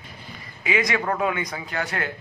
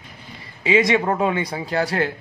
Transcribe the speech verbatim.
એ જે પ્રોટોનની સંખ્યા છે